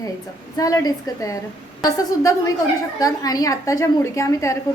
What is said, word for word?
घ्यायचं. झालं डेस्क तयार. असं सुद्धा तुम्ही करू शकता. आणि आत्ता ज्या मुडक्या आम्ही तयार करू